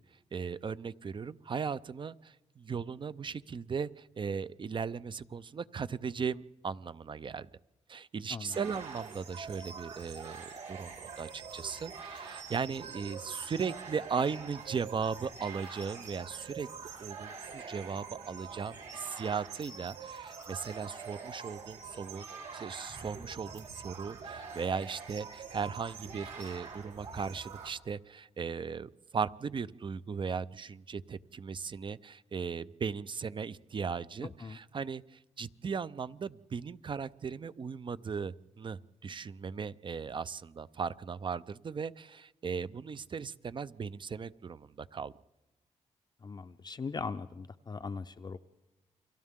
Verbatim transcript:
Eee, örnek veriyorum, hayatımı yoluna bu şekilde, eee, ilerlemesi konusunda kat edeceğim anlamına geldi. İlişkisel Anladım. anlamda da şöyle bir, eee, durum oldu açıkçası. Yani, eee, sürekli aynı cevabı alacağım veya sürekli olumsuz cevabı alacağım hissiyatıyla mesela sormuş olduğum soru sormuş olduğum soru veya, işte, herhangi bir, eee, duruma karşılık, işte, eee, farklı bir duygu veya düşünce tepkimesini, eee, benimseme Hı ihtiyacı, hı. hani, ciddi anlamda benim karakterime uymadığını düşünmemi, eee, aslında farkına vardırdı ve, eee, bunu ister istemez benimsemek durumunda kaldım. Tamamdır. Şimdi anladım, daha anlaşılır oldu.